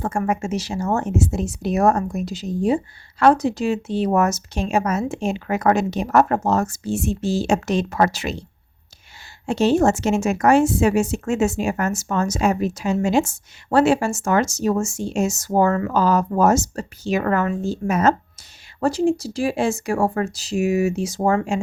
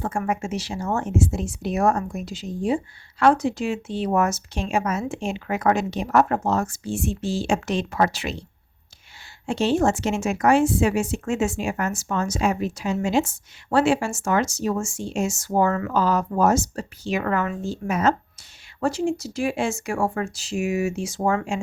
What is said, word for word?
Welcome back to this channel. In this today's video, I'm going to show you how to do the Wasp King event in Create Garden Game of Roblox B C B Update Part three. Okay, let's get into it, guys. So basically, this new event spawns every ten minutes. When the event starts, you will see a swarm of wasps appear around the map. What you need to do is go over to the swarm and